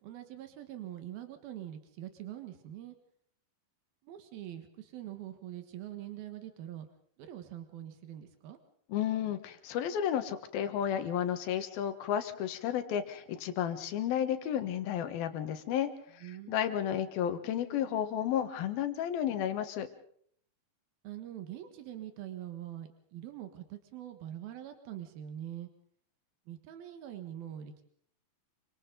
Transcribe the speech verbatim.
同じ場所でも岩ごとに歴史が違うんですね。もし複数の方法で違う年代が出たら、どれを参考にするんですか？うーん、それぞれの測定法や岩の性質を詳しく調べて、一番信頼できる年代を選ぶんですね。うーん。外部の影響を受けにくい方法も判断材料になります。あの、現地で見た岩は、色も形もバラバラだったんですよね。見た目以外にも歴